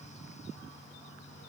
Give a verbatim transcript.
(no speech)